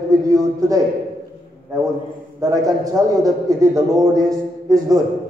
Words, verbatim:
with you today. That, would, that I can tell you that indeed the Lord is, is good.